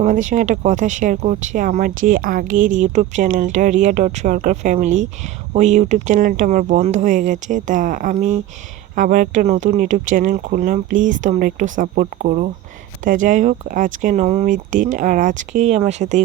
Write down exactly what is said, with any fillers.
তোমাদের সঙ্গে একটা কথা শেয়ার করছি। আমার যে আগের ইউটিউব চ্যানেলটা রিয়া ডট সরকার ফ্যামিলি, ওই ইউটিউব চ্যানেলটা আমার বন্ধ হয়ে গেছে। তা আমি আবার একটা নতুন ইউটিউব চ্যানেল খুললাম, প্লিজ তোমরা একটু সাপোর্ট করো। তা যাই হোক, আজকে নবমীর দিন আর আজকেই আমার সাথে